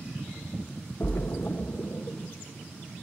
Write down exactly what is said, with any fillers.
(no speech)